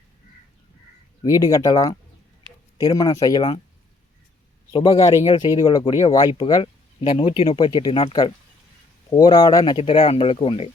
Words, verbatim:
வீடு கட்டலாம், திருமணம் செய்யலாம், சுபகாரியங்கள் செய்து கொள்ளக்கூடிய வாய்ப்புகள் இந்த நூற்றி முப்பத்தி எட்டு நாட்கள் போராட நட்சத்திர அன்பர்களுக்கு உண்டு.